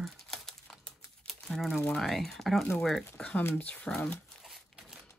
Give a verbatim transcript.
I don't know why. I don't know where it comes from.